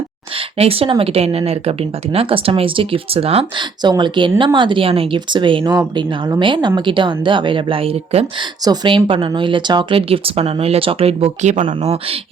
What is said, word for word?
Next நம்மக்கிட்ட என்னென்ன இருக்குது அப்படின்னு பார்த்தீங்கன்னா கஸ்டமைஸ்டு கிஃப்ட்ஸ் தான். ஸோ உங்களுக்கு என்ன மாதிரியான கிஃப்ட்ஸ் வேணும் அப்படின்னாலுமே நம்மக்கிட்ட வந்து அவைலபிளாக இருக்குது. ஸோ ஃப்ரேம் பண்ணணும், இல்லை சாக்லேட் கிஃப்ட்ஸ் பண்ணணும், இல்லை சாக்லேட் பொக்கே பண்ணணும்,